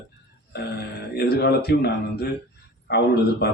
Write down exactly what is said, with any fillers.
எதிர்காலத்தையும் நான் வந்து அவரோட எதிர்பார்த்து